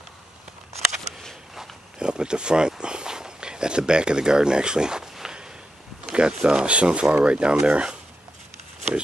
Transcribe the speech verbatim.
Up at the front, at the back of the garden actually. Got uh, sunflower right down there.